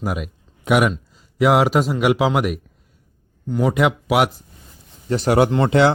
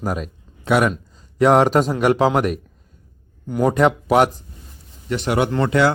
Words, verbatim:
असणार आहे. कारण या अर्थसंकल्पामध्ये मोठ्या पाच ज्या सर्वात मोठ्या